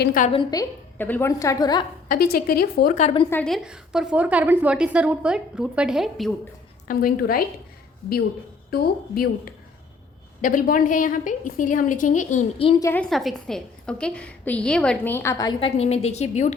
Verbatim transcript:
Ten carbon पे double bond start हो रहा। अभी चेक करिए four carbon are there, for four carbon what is the root word, root word है ब्यूट। I am going to right ब्यूट, to ब्यूट, double bond है यहाँ पे इसीलिए हम लिखेंगे इन, इन क्या है सफिक्स है, ओके। तो ये वर्ड में आप आयुपैक नेम में देखिए ब्यूट